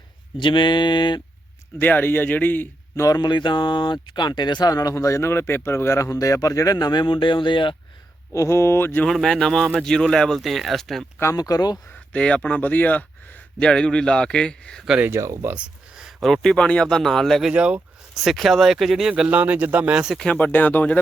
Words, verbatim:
ਜਿਵੇਂ ਦਿਹਾੜੀ ਆ ਜਿਹੜੀ ਨੋਰਮਲੀ ਤਾਂ ਘੰਟੇ ਦੇ ਹਿਸਾਬ ਨਾਲ ਹੁੰਦਾ ਜਿਹਨਾਂ ਕੋਲ ਪੇਪਰ ਵਗੈਰਾ ਹੁੰਦੇ ਆ, ਪਰ ਜਿਹੜੇ ਨਵੇਂ ਮੁੰਡੇ ਆਉਂਦੇ ਆ ਉਹ ਜਿਵੇਂ ਹੁਣ ਮੈਂ ਨਵਾਂ ਮੈਂ ਜ਼ੀਰੋ ਲੈਵਲ 'ਤੇ ਆ ਇਸ ਟਾਈਮ, ਕੰਮ ਕਰੋ ਅਤੇ ਆਪਣਾ ਵਧੀਆ ਦਿਹਾੜੀ ਦੂੜੀ ਲਾ ਕੇ ਘਰੇ ਜਾਓ। ਬਸ ਰੋਟੀ ਪਾਣੀ ਆਪਦਾ ਨਾਲ ਲੈ ਕੇ ਜਾਓ। ਸਿੱਖਿਆ ਦਾ ਇੱਕ ਜਿਹੜੀਆਂ ਗੱਲਾਂ ਨੇ, ਜਿੱਦਾਂ ਮੈਂ ਸਿੱਖਿਆ ਵੱਡਿਆਂ ਤੋਂ, ਜਿਹੜੇ